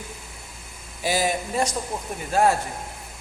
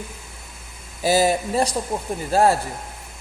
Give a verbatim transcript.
é, nesta oportunidade,